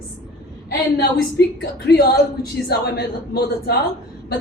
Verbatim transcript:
And uh, we speak Creole, which is our mother tongue.